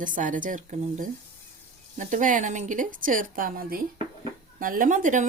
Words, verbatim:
പഞ്ചസാര ചേർക്കുന്നുണ്ട്. എന്നിട്ട് വേണമെങ്കിൽ ചേർത്താൽ മതി. നല്ല മധുരം